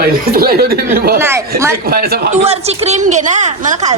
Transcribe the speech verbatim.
तू वरची क्रीम घे ना मला खाल